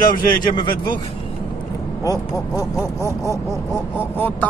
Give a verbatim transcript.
Dobrze, jedziemy we dwóch. O, o, o, o, o, o, o, o, o, o, tam.